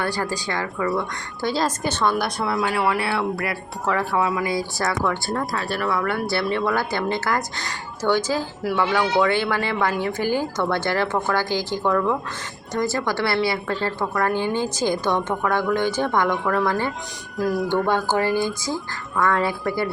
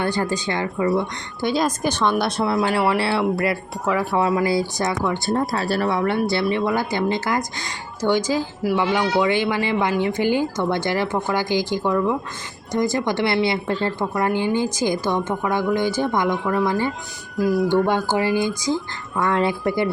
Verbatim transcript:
আপনাদের সাথে শেয়ার করব। তো এই যে আজকে সন্ধ্যার সময় মানে অনেক ব্রেড পকোড়া খাওয়ার মানে ইচ্ছা করছে না, তার জন্য ভাবলাম যেমনি বলা তেমনি কাজ। তো ওই যে ভাবলাম ঘরেই মানে বানিয়ে ফেলি, তো বাজারে পকোড়া কে কী করব। তো হয়েছে প্রথমে আমি এক প্যাকেট পকোড়া নিয়ে নিয়েছি। তো পকোড়াগুলো ওই যে ভালো করে মানে দুবার করে নিয়েছি, আর এক প্যাকেট